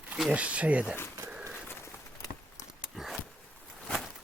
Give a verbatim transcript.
Jeszcze jeden.